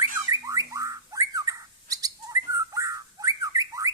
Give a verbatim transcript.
(no speech)